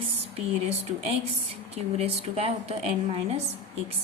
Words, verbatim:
P raise to x, Q raise to काय होतं N minus x.